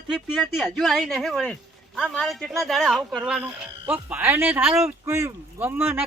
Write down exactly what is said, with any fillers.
થી પિયરથી હજુ આવી નહીં વળે. આ મારે કેટલા દાડે આવું કરવાનું? કોઈ પાય ને થારો કોઈ ગમમાં ન